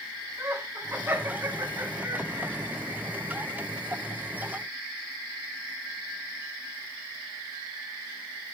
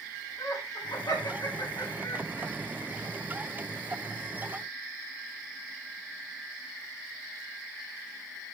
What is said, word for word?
(no speech)